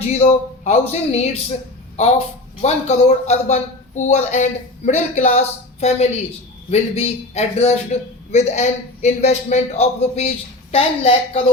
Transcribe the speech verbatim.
zero housing needs of one crore urban poor and middle class families will be addressed with an investment of rupees ten lakh crore.